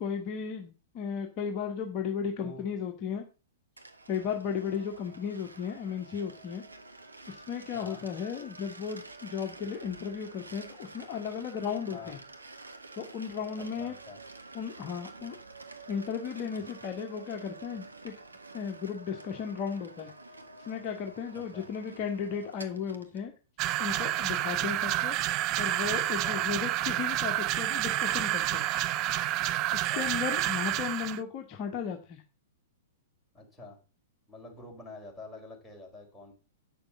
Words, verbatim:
कोई भी अ, कई बार जो बड़ी बड़ी हाँ। कंपनीज होती हैं, कई बार बड़ी बड़ी जो कंपनीज होती हैं, एमएनसी होती हैं, उसमें क्या हाँ। होता है जब वो जॉब के लिए इंटरव्यू करते हैं तो उसमें अलग अलग राउंड होते हाँ। हैं। तो उन राउंड अच्छा में अच्छा। उन हाँ उन इंटरव्यू लेने से पहले वो क्या करते हैं, एक ग्रुप डिस्कशन राउंड होता है। इसमें क्या करते हैं, जो जितने भी कैंडिडेट आए हुए होते हैं उनको दिखाते हैं करके, और वो एक दूसरे से किसी भी टॉपिक पर डिस्कशन करते हैं। इसके अंदर वहाँ पे उन बंदों को छांटा जाता है। अच्छा, मतलब ग्रुप बनाया जाता है, अलग अलग किया जाता है कौन